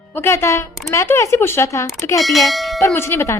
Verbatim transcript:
वो कहता है मैं तो ऐसे पूछ रहा था, तो कहती है पर मुझे नहीं बताना।